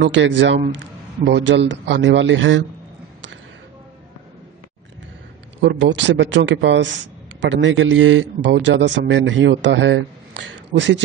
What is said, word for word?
के एग्ज़ाम बहुत जल्द आने वाले हैं और बहुत से बच्चों के पास पढ़ने के लिए बहुत ज़्यादा समय नहीं होता है। उसी